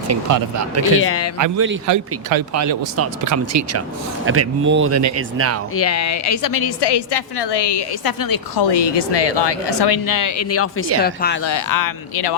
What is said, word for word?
I think part of that, because yeah. I'm really hoping Copilot will start to become a teacher a bit more than it is now. Yeah, it's, I mean, it's, it's definitely it's definitely a colleague, isn't it? Like, so in uh, in the office, yeah. Copilot, um, you know.